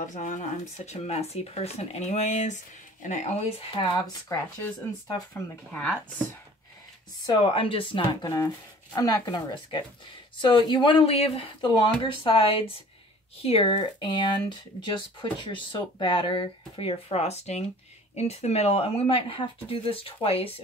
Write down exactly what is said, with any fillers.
on. I'm such a messy person anyways, and I always have scratches and stuff from the cats, so I'm just not gonna I'm not gonna risk it. So you want to leave the longer sides here and just put your soap batter for your frosting into the middle, and we might have to do this twice